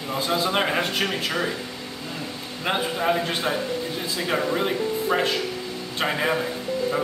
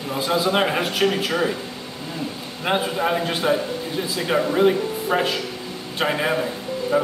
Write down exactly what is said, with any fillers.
It also has on there. It has chimichurri. Mm. And that's just adding just that. It's like a really fresh dynamic.